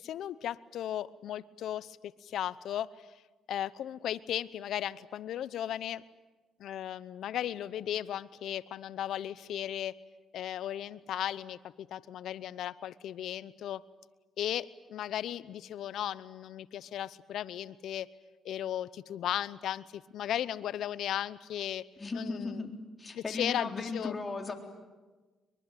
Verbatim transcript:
Essendo un piatto molto speziato, ehm, comunque ai tempi, magari anche quando ero giovane, uhm, magari lo vedevo anche quando andavo alle fiere, ehm, orientali, mi è capitato magari di andare a qualche evento e magari dicevo: "No, non non mi piacerà sicuramente", ero titubante, anzi f magari non guardavo neanche, non se Eri meno c'era dicevo avventurosa.